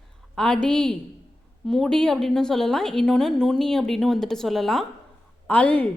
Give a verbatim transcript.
அடி முடி அப்படின்னு சொல்லலாம், இன்னொன்று நுனி அப்படின்னு வந்துட்டு சொல்லலாம். அல்